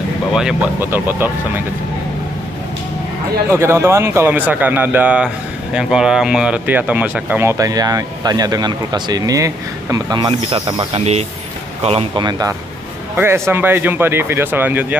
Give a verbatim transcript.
Bawahnya buat botol-botol sama yang kecil. Oke teman-teman, kalau misalkan ada yang kurang mengerti atau misalkan mau tanya tanya dengan kulkas ini, teman-teman bisa tambahkan di kolom komentar. Oke, sampai jumpa di video selanjutnya.